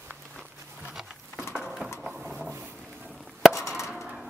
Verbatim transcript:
(no speech)